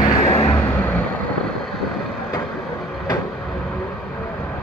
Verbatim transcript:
(no speech)